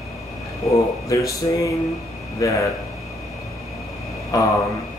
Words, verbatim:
Well, they're saying that um,